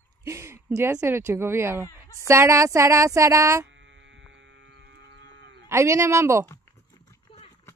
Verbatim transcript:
Ya se lo chegoviaba. Sara, Sara, Sara. Ahí viene Mambo.